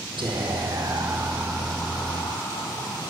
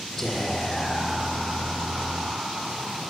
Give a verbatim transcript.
down.